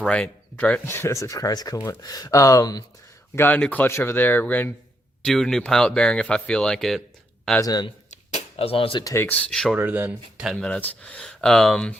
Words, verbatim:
right. Joseph Christ coolant. Um, got a new clutch over there. We're going to do a new pilot bearing if I feel like it, as in, as long as it takes shorter than ten minutes. Um,